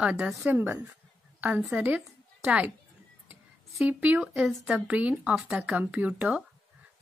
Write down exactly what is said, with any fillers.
other symbols? Answer is type. C P U is the brain of the computer.